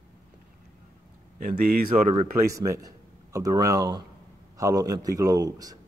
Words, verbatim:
And these are the replacement of the round, hollow, empty globes.